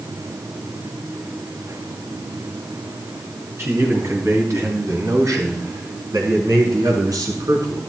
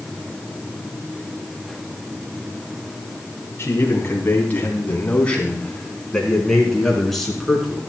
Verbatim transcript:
She even conveyed to him the notion that he had made the others superfluous.